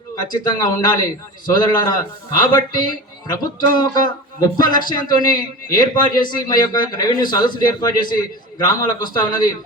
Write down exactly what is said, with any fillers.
ఖచ్చితంగా ఉండాలి సోదరులారా. కాబట్టి ప్రభుత్వం ఒక గొప్ప లక్ష్యంతో ఏర్పాటు చేసి మా యొక్క రెవెన్యూ సదస్సులు ఏర్పాటు చేసి గ్రామాలకు వస్తా ఉన్నది.